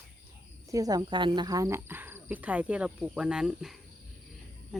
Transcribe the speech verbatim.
ที่สำคัญนะคะเนี่ยพริกไทยที่เราปลูกวันนั้น